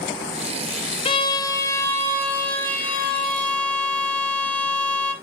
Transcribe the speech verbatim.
(no speech)